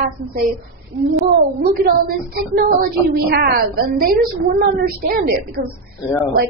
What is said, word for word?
and say, whoa, look at all this technology we have, and they just wouldn't understand it, because, yeah. like,